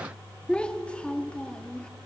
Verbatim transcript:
Breathtaking